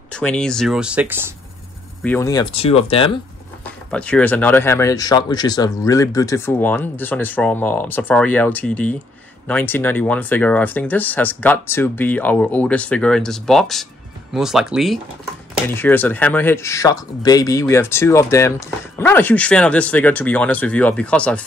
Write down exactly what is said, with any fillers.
twenty oh six. We only have two of them. But here is another hammerhead shark, which is a really beautiful one. This one is from uh, Safari Ltd. nineteen ninety-one figure. I think this has got to be our oldest figure in this box, most likely. And here's a hammerhead shark baby. We have two of them. I'm not a huge fan of this figure, to be honest with you, because I